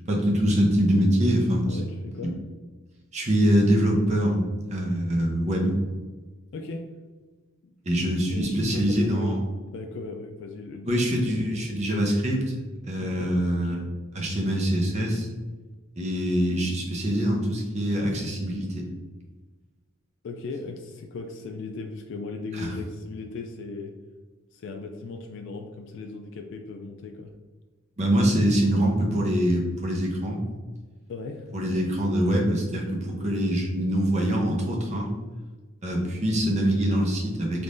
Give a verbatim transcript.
Pas du tout ce type de métier. Enfin, Ah bah, tu fais quoi? je suis euh, développeur euh, web Ok. et je suis Et tu fais quoi spécialisé comme... dans. Ouais, quoi, ouais, vas-y, le- Oui, je fais du, je fais du JavaScript, euh, H T M L, C S S, et je suis spécialisé dans tout ce qui est accessibilité. Ok, acc- c'est quoi accessibilité? Parce que moi, l'idée que j'ai d'accessibilité, c'est c'est un bâtiment, tu mets une rampe, comme ça les handicapés ils peuvent monter, quoi. Bah moi, c'est c'est une rampe pour les, pour les écrans, Ouais. pour les écrans de web, c'est-à-dire que pour que les non-voyants, entre autres, hein, euh, puissent naviguer dans le site avec